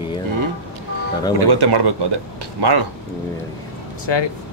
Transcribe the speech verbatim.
ಇವತ್ತೇ ಮಾಡಬೇಕು, ಅದೇ ಮಾಡೋಣ. ಸರಿ.